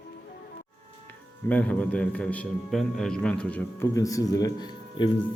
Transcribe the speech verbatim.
Merhaba değerli arkadaşlarım, ben Ercüment Hoca. Bugün sizlere evinizde